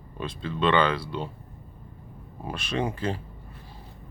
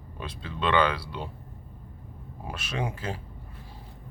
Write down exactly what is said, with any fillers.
Ось підбираюсь до машинки.